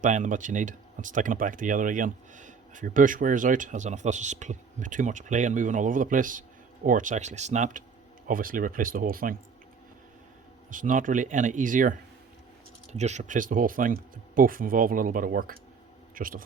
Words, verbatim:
buying the bits you need and sticking it back together again. If your bush wears out, as in if this is pl too much play and moving all over the place, or it's actually snapped, obviously replace the whole thing. It's not really any easier to just replace the whole thing. They both involve a little bit of work, just of